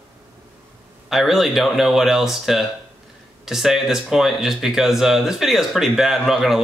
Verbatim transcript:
I really don't know what else to to say at this point, just because uh, this video is pretty bad. I'm not gonna